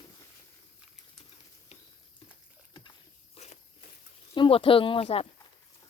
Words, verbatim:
ยังบ่ถึงว่าซั่น